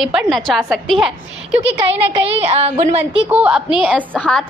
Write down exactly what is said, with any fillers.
पर नचा सकती है, क्योंकि कहीं ना कहीं गुणवंती को अपने हाथ